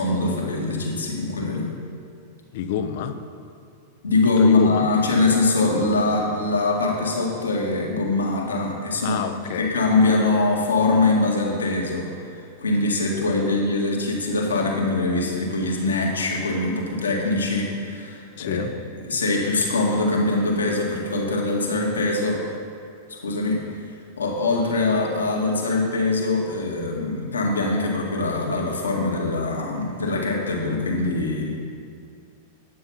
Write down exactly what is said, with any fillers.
Sono da fare esercizi quelli. Di gomma? Di Tipo di gomma? gomma, cioè nel senso la, la parte sotto è gommata e, Ah, sono- ok. e cambiano forma in base al peso. Quindi se tu hai gli esercizi da fare, come hai visto, tipo gli snatch, quelli un po' più tecnici, Sì. eh, sei più scomodo cambiando peso perché oltre ad alzare il peso, scusami, o- oltre a- ad alzare il peso, ehm, cambia anche proprio la, la forma della, della kettlebell, quindi